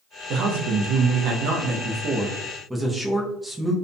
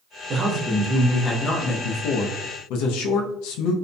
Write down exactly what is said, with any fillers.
The husband, whom we had not met before, was a short, smooth